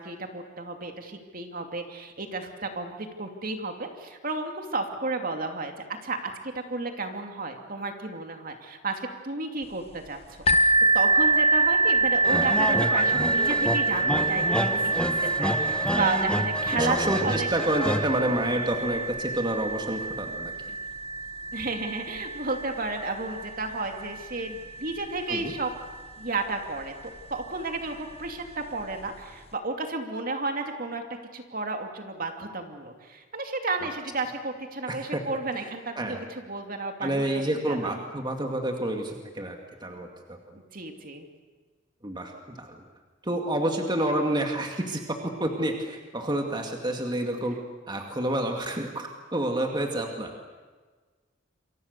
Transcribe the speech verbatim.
এটা পড়তে হবে, এটা শিখতেই হবে, এই টাস্কটা কমপ্লিট করতেই হবে। বরং ওকে খুব সফট করে বলা হয় যে, "আচ্ছা আজকে এটা করলে কেমন হয়? তোমার কি মনে হয়? বা আজকে তুমি কি করতে চাচ্ছ?" তো তখন যেটা হয় কি মানে ও দেখা যায় যে তার সাথে নিজে থেকেই জানতে চায়, নিজে থেকেই শিখতে চায়। বা দেখা যায় খেলার সবসময় ছলে চেষ্টা করেন যে একটা মানে মায়ের তখন একটা চেতনার অবসান ঘটানো নাকি? হ্যাঁ, বলতে পারেন এবং যেটা হয় যে সে নিজে থেকেই হুম, সব ইয়াটা করে। তো তখন দেখা যায় ওর উপর প্রেশারটা পড়ে না বা ওর কাছে মনে হয় না যে কোনো একটা কিছু করা ওর জন্য বাধ্যতামূলক। মানে সে জানে সে যদি আজকে করতে ইচ্ছা না করে সে করবে না। এখানে তাকে কেউ হ্যাঁ, কিছু বলবে না বা মানে পানিশ এই যে করবে কোনো না। বাধ্যবাধকতার কোনো কিছু থাকে না আরকি তার মধ্যে তখন। জি, জি। বাহ! দারুণ। তো অবচেতন অরণ্যে হারিয়ে যাওয়া মানে কখনো তার সাথে আসলে এরকম আ খোলামেলা কথা বলা হয়েছে আপনার?